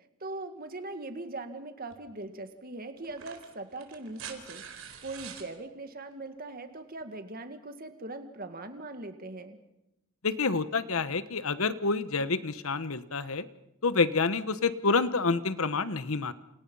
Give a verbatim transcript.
तो मुझे ना ये भी जानने में काफ़ी दिलचस्पी है कि अगर सतह के नीचे से कोई जैविक निशान मिलता है, तो क्या वैज्ञानिक उसे तुरंत प्रमाण मान लेते हैं? देखिए होता क्या है कि अगर कोई जैविक निशान मिलता है तो वैज्ञानिक उसे तुरंत अंतिम प्रमाण नहीं मानते।